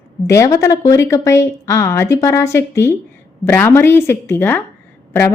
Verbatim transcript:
దేవతల కోరికపై ఆ ఆదిపరాశక్తి బ్రాహ్మరీ శక్తిగా